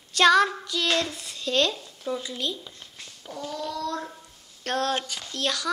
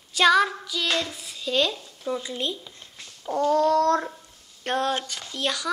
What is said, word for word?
चार चेयर्स है टोटली और यहाँ